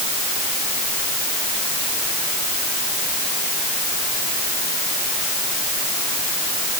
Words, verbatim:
(no speech)